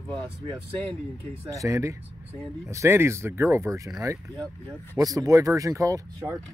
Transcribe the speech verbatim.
Uh, so we have Sandy in case that Sandy? Happens. Sandy. Now, Sandy's the girl version, right? Yep, yep. What's Sandy. The boy version called? Sharky.